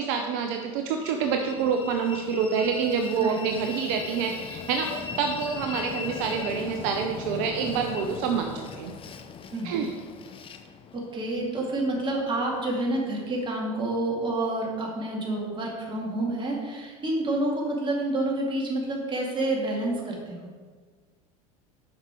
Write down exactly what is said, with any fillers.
साथ में आ जाते हैं तो छोटे छोटे बच्चों को रोक पाना मुश्किल होता है, लेकिन जब वो अपने घर ही रहती हैं, है ना, तब हमारे घर में सारे बड़े हैं, सारे मैच्योर हैं, एक बार बोल दो सब मान जाते हैं। ओके, तो फिर मतलब आप जो है ना घर के काम को और अपने जो वर्क फ्रॉम होम है, इन दोनों को मतलब इन दोनों के बीच मतलब कैसे बैलेंस करते हो?